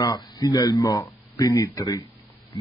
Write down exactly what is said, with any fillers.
a finalement pénétré